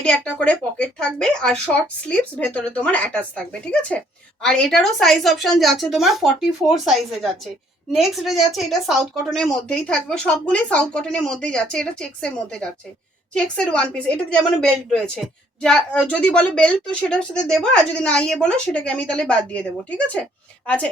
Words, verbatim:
একটা করে পকেট থাকবে আর শর্ট স্লিভস, ভেতরে তোমার অ্যাটাচ থাকবে, ঠিক আছে। আর এটারও সাইজ অপশন যাচ্ছে তোমার ফর্টি ফোর সাইজে যাচ্ছে। নেক্সট যাচ্ছে এটা সাউথ কটনের মধ্যেই থাকবে, সবগুলোই সাউথ কটনের মধ্যেই যাচ্ছে। এটা চেক্সের মধ্যে যাচ্ছে, চেক্সের ওয়ান পিস। এটাতে যেমন বেল্ট রয়েছে, যা যদি বলে বেল্ট তো সেটার সাথে দেবো, আর যদি না ইয়ে বলো সেটাকে আমি তাহলে বাদ দিয়ে দেবো, ঠিক আছে। আচ্ছা